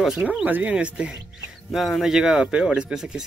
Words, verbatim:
¿no? Más bien este no, no he llegado a peores, pensé que